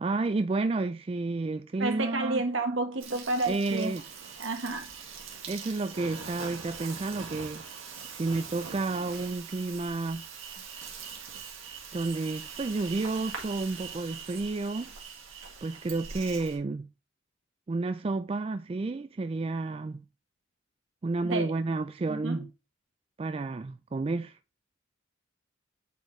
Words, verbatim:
Ay, y bueno, y si el Pues se clima, calienta un poquito para que eh, ajá. eso es lo que estaba ahorita pensando, que si me toca un clima donde pues lluvioso, un poco de frío, pues creo que una sopa así sería una muy De buena ujú. opción para comer.